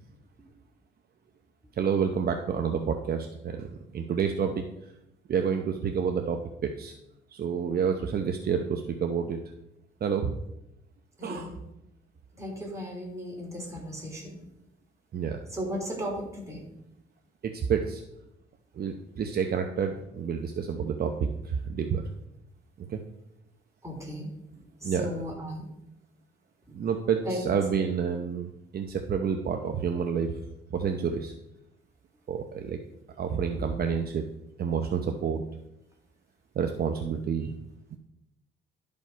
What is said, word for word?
Hello, welcome back to another podcast. And in today's topic, we are going to speak about the topic pets. So we have a special guest here to speak about it. Hello. Thank you for having me in this conversation. Yeah, So, what's the topic today? it's pets. We'll please stay connected. We'll discuss about the topic deeper. Okay. Okay. Yeah. So, um, No, pets have pets. been an inseparable part of human life for centuries. For uh, like offering companionship, emotional support, responsibility,